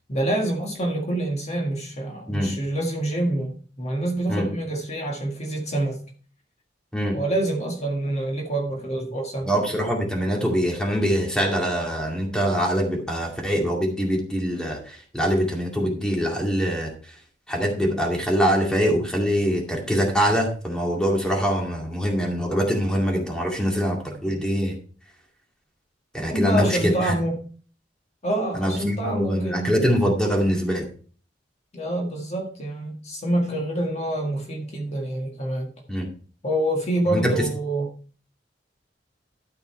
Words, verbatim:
ده لازم أصلا لكل إنسان، مش مش مم. لازم جيم. ما الناس بتاخد مم. أوميجا ثلاثة عشان في زيت سمك. هو مم. لازم أصلا ليك وجبة في الأسبوع اه سمك. بصراحة فيتاميناته بي... كمان بيساعد على ان انت عقلك بيبقى فايق، لو بيدي بيدي ال- العقل فيتاميناته، بيدي العقل حاجات، بيبقى بيخلي العقل فايق وبيخلي تركيزك اعلى. فالموضوع بصراحة مهم، يعني من الوجبات المهمة جدا. معرفش الناس اللي ما بتاكلوش دي يعني اكيد أما عندها عشان مشكلة. طعمه. آه انا عشان بصراحة طعمه من كده. الاكلات المفضلة بالنسبة لي. آه بالظبط، يعني السمك غير إن هو مفيد جدا يعني كمان. مم. هو في انت برضو. بتس...